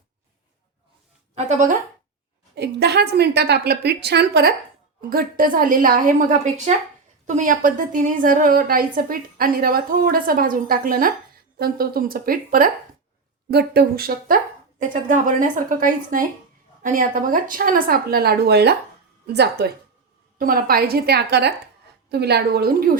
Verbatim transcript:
आता बघा एक दहाच मिनिटात आपलं पीठ छान परत घट्ट झालेलं आहे मगापेक्षा. तुम्ही या पद्धतीने जर डाळीचं पीठ आणि रवा थोडंसं भाजून टाकलं ना तर तो तुमचं पीठ परत घट्ट होऊ शकतं. त्याच्यात घाबरण्यासारखं काहीच नाही. आणि आता बघा छान असा आपला लाडू वळला जातोय. तुम्हाला पाहिजे त्या आकारात तुम्ही लाडू वळून घेऊ